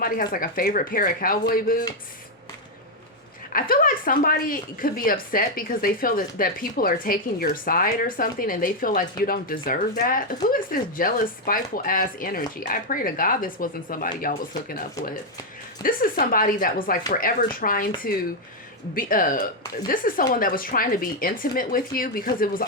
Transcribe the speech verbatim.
somebody has like a favorite pair of cowboy boots. I feel like somebody could be upset because they feel that, that people are taking your side or something and they feel like you don't deserve that. Who is this jealous, spiteful ass energy? I pray to God this wasn't somebody y'all was hooking up with. This is somebody that was like forever trying to be, uh, this is someone that was trying to be intimate with you because it was